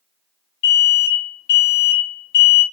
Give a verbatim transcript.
(no speech)